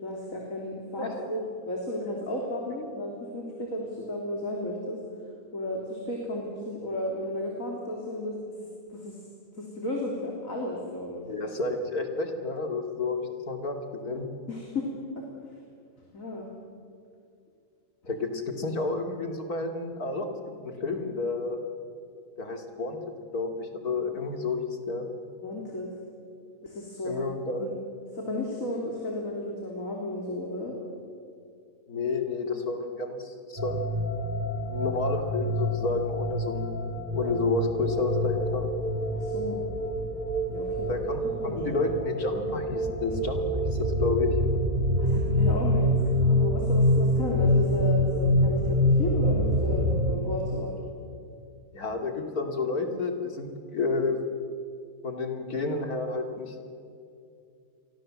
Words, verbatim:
Du hast gar keinen Fahrtdruck. Weißt du, du kannst aufwachen und dann fünf Minuten später bist du da, wo du sein möchtest. Oder zu spät kommen oder in einer Gefahrensituation bist. Das ist, das ist die Lösung für alles, glaube ich. Ja, hast du eigentlich echt recht, ne? Das, so habe ich das noch gar nicht gesehen. Ja. Da gibt es nicht auch irgendwie einen Superhelden? Ah, doch, es gibt einen Film, der, der heißt Wanted, glaube ich. Oder irgendwie so hieß der. Wanted? Ist es so? Genau, ist aber nicht so, ich fände aber nicht mit Marvel und so, oder? Nee, nee, das war ein ganz, das war ein normaler Film sozusagen, ohne so, ohne so was Größeres dahinter. Ach so. Ja, okay. Da konnten, konnten die Leute, nee, Jumper hieß das, Jumper hieß das, glaube ich. Ja, auch nicht, keine Ahnung, was, was, was kann das? Ist er, kann ich therapieren oder ist er ein Wortort? Ja, da gibt es dann so Leute, die sind, äh, von den Genen her halt nicht